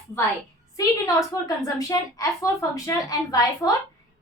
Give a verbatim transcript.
Y. C denotes for consumption, F for functional, and Y for